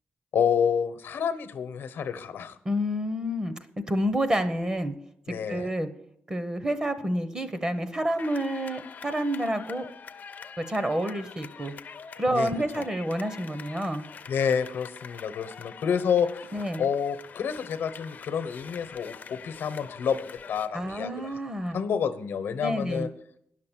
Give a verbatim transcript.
어 사람이 좋은 회사를 가라. 음. 돈보다는 이제 네. 그 그 회사 분위기 그다음에 사람을 사람들하고 그 잘 어울릴 수 있고 네 그런 그쵸. 회사를 원하신 거네요. 네 그렇습니다, 그렇습니다. 그래서 네. 어 그래서 제가 좀 그런 의미에서 "오 오피스 한번 들러 보겠다."라는 이야기를 하 아. 한 거거든요. 왜냐하면은 네네.